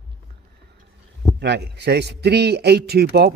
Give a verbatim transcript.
Right, so it's three eight two bob.